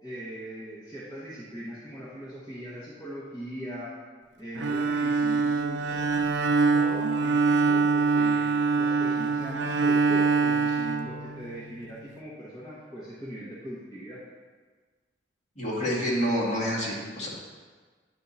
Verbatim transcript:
eh, ciertas disciplinas como la filosofía, la psicología, eh, la medicina, todo en esto porque las personas sean más productivas, como si lo que te debe definir a ti como persona fuese tu nivel de productividad. ¿Y vos crees que no, no es así? O sea,